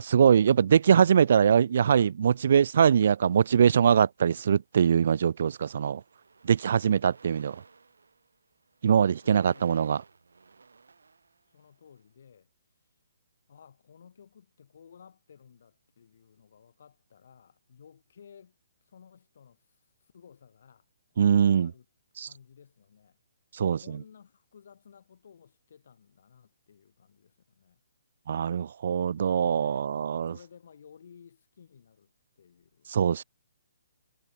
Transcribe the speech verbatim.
すごい、やっぱでき始めたらや、やはりモチベ、さらにやかモチベーションが上がったりするっていう今状況ですか、その、でき始めたっていう意味では。今まで弾けなかったものが。その通りで、ああ、この曲ってこうなってるんだっていうのが分かったら、余計その人の凄さがうーん、感じですよね。そうですね。こんな複雑なことをしてたんだなっていう感じですよね。なるほど。それでまあより好きになるっていう。そうです